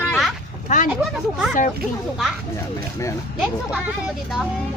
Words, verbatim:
Ha? Han, surf dito. Maya, maya, maya na. Let's suka. Gusto mo dito?